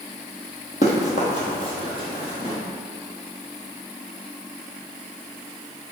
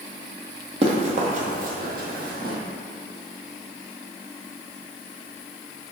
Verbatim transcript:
(no speech)